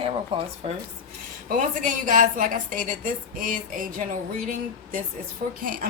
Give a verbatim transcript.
Tarot cards first. But once again, you guys, like I stated, this is a general reading. This is for Can